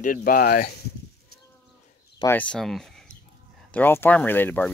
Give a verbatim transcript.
did buy buy some, they're all farm related barbecues.